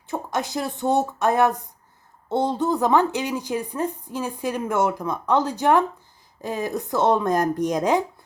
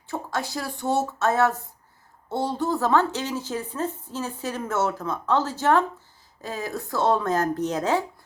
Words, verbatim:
çok aşırı soğuk, ayaz olduğu zaman evin içerisine yine serin bir ortama alacağım. Ee, ısı olmayan bir yere.